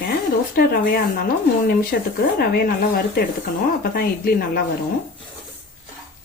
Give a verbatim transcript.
Roster ரவையாக இருந்தாலும் மூணு நிமிஷத்துக்கு ரவையை நல்லா வறுத்து எடுத்துக்கணும். அப்போ தான் இட்லி நல்லா வரும்.